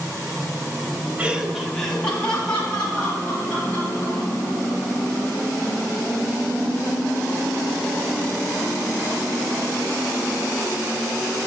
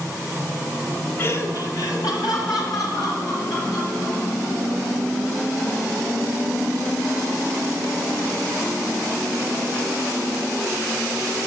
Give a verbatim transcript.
(no speech)